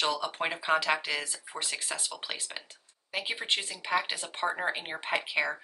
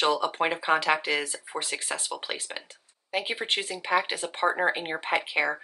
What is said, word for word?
a point of contact is for successful placement. Thank you for choosing Pact as a partner in your pet care.